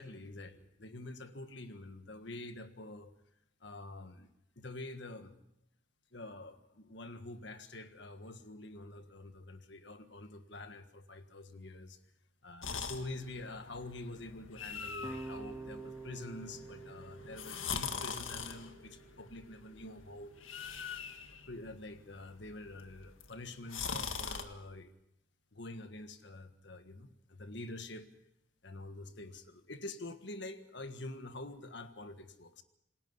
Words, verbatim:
Exactly, exactly. The humans are totally human. The way the per- um, the way the uh, one who backstabbed uh, was ruling on the on the country on, on the planet for five thousand years. Uh, the stories we uh, how he was able to handle, like how there was prisons, but uh, there were these prisons as well which public never knew about. Pri- uh, like uh, they were uh, punishments uh, for uh, going against uh, the you know the leadership and all those things. So it is totally like a human how the, our politics works.